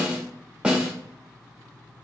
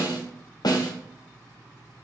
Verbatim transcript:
(no speech)